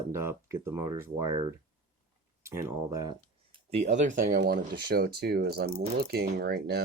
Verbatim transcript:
up, get the motors wired, and all that. The other thing I wanted to show too is I'm looking right now